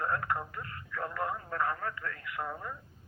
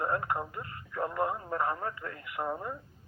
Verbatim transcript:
El kaldır, Allah'ın merhamet ve ihsanı